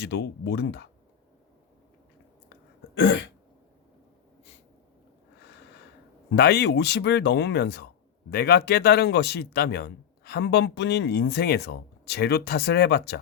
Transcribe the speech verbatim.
지도 모른다. 나이 오십을 넘으면서 내가 깨달은 것이 있다면 한 번뿐인 인생에서 재료 탓을 해봤자